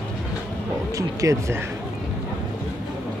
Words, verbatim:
大きいケツ。